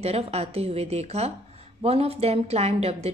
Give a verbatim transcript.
तरफ आते हुए देखा. One of them climbed up the